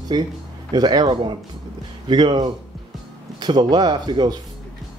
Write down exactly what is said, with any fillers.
See? There's an arrow going. If you go to the left, it goes